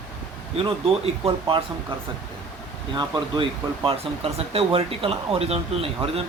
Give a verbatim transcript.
you know दो equal parts हम कर सकते हैं, यहाँ पर दो इक्वल पार्ट्स हम कर सकते हैं, वर्टिकल, हॉरिजॉन्टल नहीं, हॉरिजॉन्टल